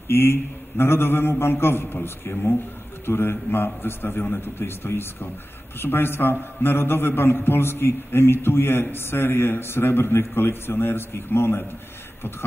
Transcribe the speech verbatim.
i Narodowemu Bankowi Polskiemu, który ma wystawione tutaj stoisko. Proszę Państwa, Narodowy Bank Polski emituje serię srebrnych kolekcjonerskich monet pod